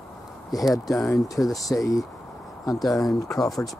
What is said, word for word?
you head down to the sea and down Crawford's